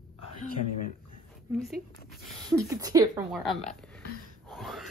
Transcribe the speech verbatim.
I can't even. Let me see. You can see it from where I'm at.